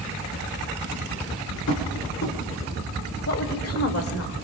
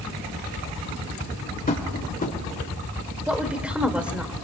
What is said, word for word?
What would become of us now?